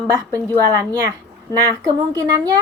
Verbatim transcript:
tambah penjualannya. Nah, kemungkinannya